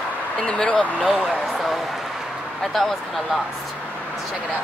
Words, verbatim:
in the middle of nowhere, so I thought it was kind of lost. Let's check it out.